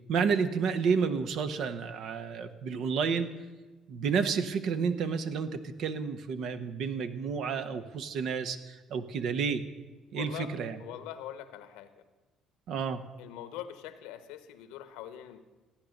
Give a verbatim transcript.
معنى الانتماء ليه ما بيوصلش ع بالأونلاين بنفس الفكرة إن أنت مثلًا لو أنت بتتكلم في م بين مجموعة أو في وسط ناس أو كده ليه؟ إيه الفكرة والله يعني؟ والله هاقول لك على حاجة، آه. الموضوع بشكل أساسي بيدور حوالين